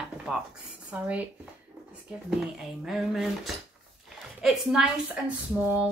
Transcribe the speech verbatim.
at the box. Sorry, just give me a moment. It's nice and small.